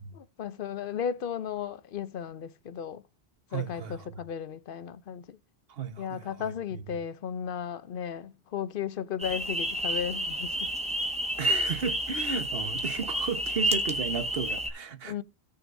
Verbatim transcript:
まあ、その冷凍のやつなんですけど、それはいはい解凍して食べるみたいな感じ。はい。はいはいいやー、高すぎはい。て、そんなね、高級食材すぎて食べれないし。あ、高級食材納豆がうん。